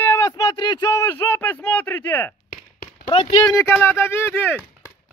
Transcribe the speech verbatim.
Смотри, что вы жопой смотрите? Противника надо видеть!